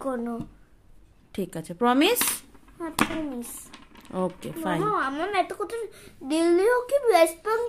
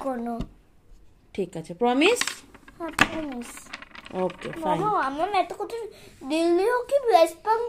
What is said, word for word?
কোনো। ঠিক আছে, প্রমিস? হ্যাঁ প্রমিস। Okay fine. মামা আমরা না এটা কোথায় দিল্লি কি রেস্টুরেন্ট